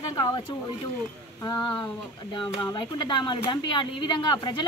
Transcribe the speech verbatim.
కావచ్చు, ఇటు వైకుంఠ ధామాలు, డంప్ యార్డ్లు, ఈ విధంగా ప్రజల